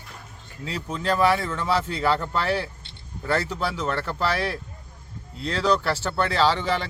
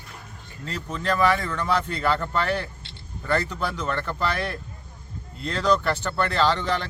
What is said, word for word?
నీ పుణ్యమాని రుణమాఫీ కాకపాయే, రైతు బంధు వడకపాయే, ఏదో కష్టపడి ఆరుగాలం